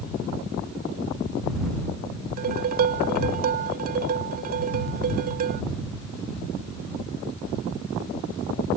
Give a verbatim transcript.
(no speech)